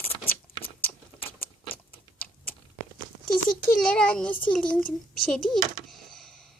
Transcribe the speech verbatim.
Teşekkürler annesi Lin'cim. Bir şey değil.